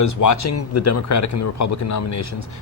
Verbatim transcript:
I was watching the Democratic and the Republican nominations.